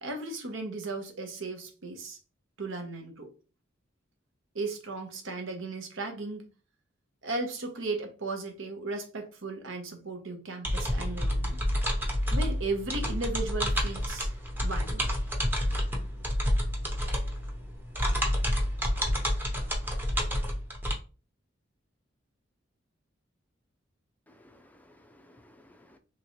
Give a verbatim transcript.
Every student deserves a safe space to learn and grow. A strong stand against ragging helps to create a positive, respectful, and supportive campus environment where every individual feels valued.